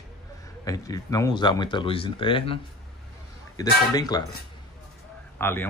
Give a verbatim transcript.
A gente não usar muita luz interna e deixar bem claro. Ali é